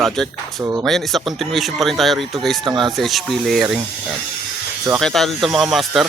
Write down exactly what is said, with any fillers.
project. So ngayon isa continuation pa rin tayo rito guys ng uh, C H P layering. Ayan. So akit tayo dito mga master.